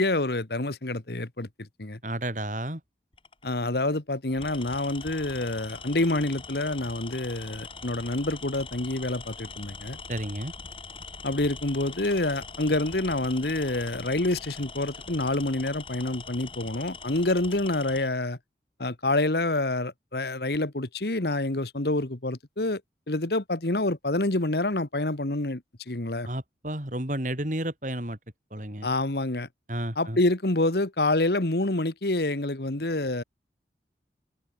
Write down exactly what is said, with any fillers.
ஒரு தர்ம சங்கடத்த ஏற்படுத்திருச்சுங்க. அடடா! அ அதாவது பார்த்தீங்கன்னா, நான் வந்து அண்டை மாநிலத்தில நான் வந்து என்னோட நண்பர் கூட தங்கி வேலை பார்த்துட்டு இருந்தேங்க. சரிங்க. அப்படி இருக்கும்போது, அங்கருந்து நான் வந்து ரயில்வே ஸ்டேஷன் போறதுக்கு நாலு மணி நேரம் பயணம் பண்ணி போகணும். அங்கருந்து நான் ரய அ காலையில ர ரயில புடிச்சு நான் எங்க சொந்த ஊருக்கு போறதுக்கு கிட்டத்தட்ட பார்த்தீங்கன்னா, ஒரு பதினஞ்சு மணி நேரம் நான் பயணம் பண்ணணும்னு வச்சுக்கங்களேன். அப்பா! ரொம்ப நெடுநீர பயணமாட்ருக்கு போலங்க. ஆமாங்க. ஆஹ. அப்படி இருக்கும்போது, காலையில மூணு மணிக்கு எங்களுக்கு வந்து